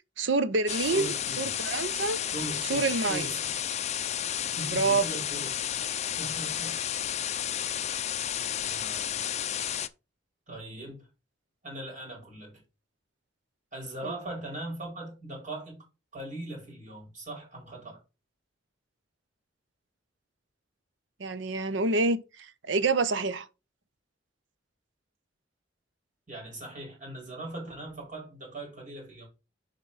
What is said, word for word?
سور برلين، سور فرنسا، سور الماين. برافو. طيب أنا الآن أقول لك الزرافة تنام فقط دقائق قليلة في اليوم، صح أم خطأ؟ يعني هنقول ايه؟ إجابة صحيحة. يعني صحيح أن الزرافة تنام فقط دقائق قليلة في اليوم.